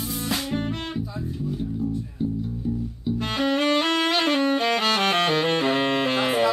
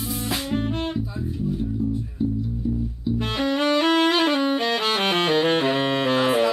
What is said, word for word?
Tak chyba, nie? Czy nie?